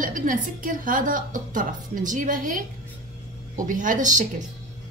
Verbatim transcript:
هلا بدنا نسكر هذا الطرف، بنجيبها هيك وبهذا الشكل.